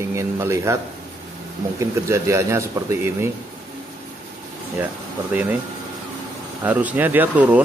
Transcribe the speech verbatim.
Ingin melihat mungkin kejadiannya seperti ini ya, seperti ini. Harusnya dia turun